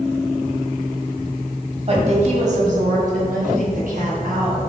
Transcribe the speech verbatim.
But Dickie was absorbed in lifting the cat out.